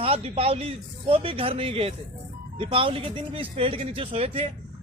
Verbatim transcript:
हाँ, दीपावली को भी घर नहीं गए थे। दीपावली के दिन भी इस पेड़ के नीचे सोए थे।